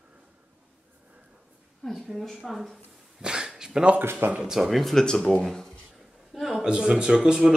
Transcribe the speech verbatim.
Ich bin gespannt. Ich bin auch gespannt, und zwar wie ein Flitzebogen. Ja, also für den Zirkus würde